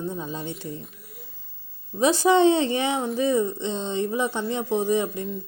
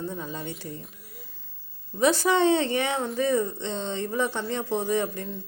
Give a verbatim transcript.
வந்து நல்லாவே தெரியும். விவசாயம் ஏன் வந்து இவ்வளோ கம்மியாக போகுது அப்படின்னு